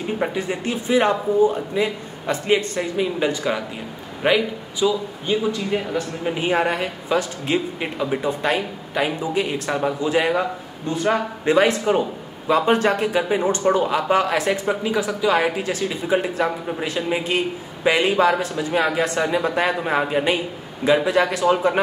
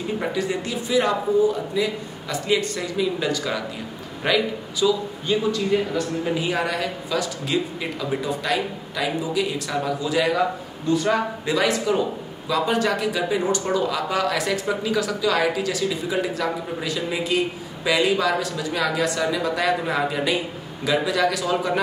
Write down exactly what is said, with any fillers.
की प्रैक्टिस देती है, फिर आपको वो अपने असली एक्सरसाइज में इंडल्ज कराती है, राइट। सो so, ये कुछ चीजें अगर समझ में नहीं आ रहा है, first give it a bit of time, time दोगे एक साल बाद हो जाएगा। दूसरा, रिवाइज करो, वापस जाके घर पे नोट्स पढ़ो। आप ऐसा एक्सपेक्ट नहीं कर सकते हो आईआईटी जैसी डिफिकल्ट एग्जाम की प्रिपरेशन में कि पहली बार में समझ में आ गया, सर ने बताया तो मैं आ गया, नहीं, घर पे जाके सॉल्व करना